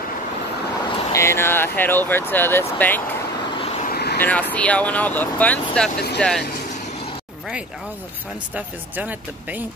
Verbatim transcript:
and uh, head over to this bank. And I'll see y'all when all the fun stuff is done. Right, all the fun stuff is done at the bank.